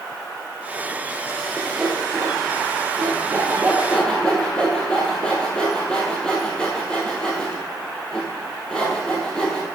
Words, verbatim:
(no speech)